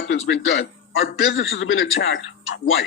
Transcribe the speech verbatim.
has been done. Our businesses have been attacked twice.